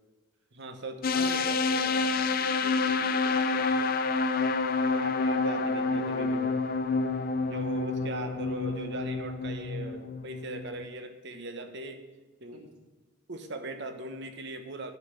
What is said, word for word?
हाँ, सद्गुणों से ज़्यादा कुछ नहीं है। बात नहीं की कभी भी वो। जो उसके अंदर जो जाली नोट का ये पैसे कर ये रखते दिए जाते हैं, उसका बेटा ढूँढने के लिए पूरा